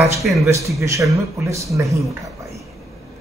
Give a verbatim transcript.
आज के इन्वेस्टिगेशन में पुलिस नहीं उठा पाई।